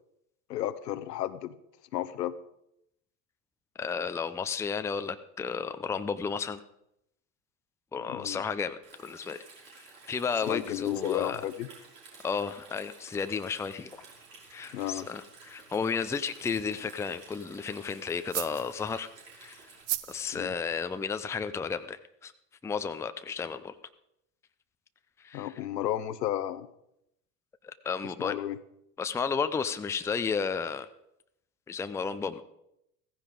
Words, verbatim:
ايه اكتر حد بتسمعه في الراب؟ آه لو مصري يعني اقول لك آه مروان بابلو مثلا. هو مم. الصراحه جامد بالنسبه لي. في بقى تسمع ويجز الكنيسة و بقى والحاجات دي؟ اه ايوه بس دي قديمه شويه. بس اه. آه، هو ما بينزلش كتير، دي الفكره، يعني كل فين وفين تلاقيه كده ظهر. بس مم. آه لما بينزل حاجه بتبقى جامده يعني. في معظم الوقت مش دايما برضه. آه، مروان موسى آه م- تسمع ب- له ايه؟ بسمع له برضه بس مش زي آه، مش زي مروان بابلو.